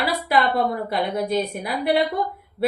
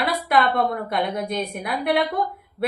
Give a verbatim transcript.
మనస్తాపమును కలగజేసినందులకు